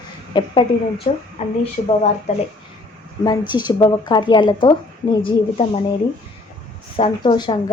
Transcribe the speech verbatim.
ఎప్పటి నుంచో అన్ని శుభవార్తలే. మంచి శుభకార్యాలతో నీ జీవితం అనేది సంతోషంగా